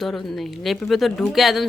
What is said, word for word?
ধরন নেই লেপের ভেতর ঢুকে একদম